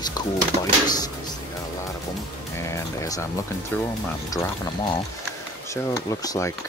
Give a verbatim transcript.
It's cool bikes. They got a lot of them, and as I'm looking through them, I'm dropping them all. So it looks like